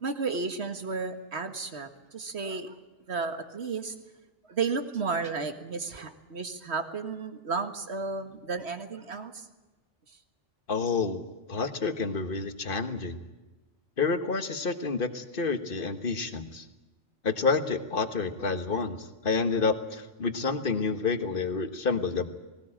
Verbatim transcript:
My creations were abstract, to say the at least. They look more like mishap, misshapen lumps um, than anything else. Oh, pottery can be really challenging. It requires a certain dexterity and patience. I tried to pottery class once. I ended up with something new vaguely resembled a